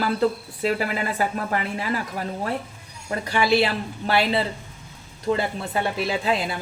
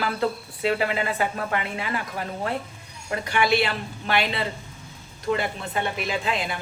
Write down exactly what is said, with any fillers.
આમ તો સેવ ટમેટાના શાકમાં પાણી ના નાખવાનું હોય, પણ ખાલી આમ માઇનર થોડાક મસાલા પહેલાં થાય એના